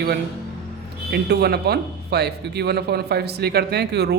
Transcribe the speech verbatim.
one into one upon five, क्योंकि one upon five इसलिए करते हैं कि रूट